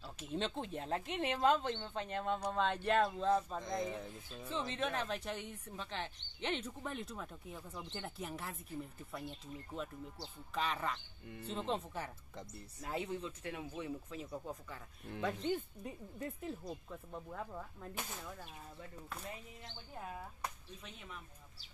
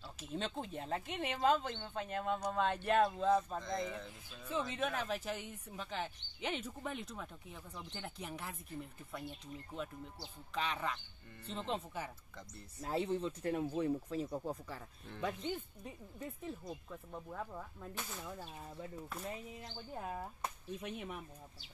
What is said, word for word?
Okay, imekuja lakini mambo imefanya mambo maajabu hapa guys. Uh, so we don't have a choice mpaka yani tukubali tu matokeo kwa sababu tena kiangazi kimetufanya tumekuwa tumekuwa fukara. Mm. Si umekuwa mfukara kabisa. Na hivyo hivyo tu tena mvua imekufanya kuwa fukara. Mm. But this there's still hope kwa sababu hapa mandizi naona bado kuna yenye inangojea uifanyie mambo hapa.